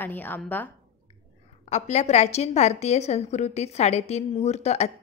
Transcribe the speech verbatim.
आणि आंबा. आपल्या प्राचीन भारतीय संस्कृतीत साडेतीन मुहूर्त